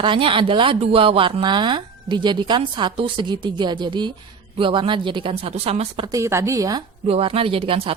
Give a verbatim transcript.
Caranya adalah dua warna dijadikan satu segitiga. Jadi dua warna dijadikan satu, sama seperti tadi ya, dua warna dijadikan satu.